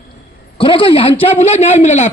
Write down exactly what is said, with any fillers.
खरोखर यांच्या मुलं न्याय मिळाला